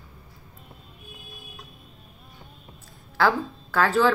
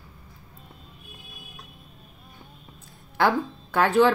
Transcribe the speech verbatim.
अब काजू और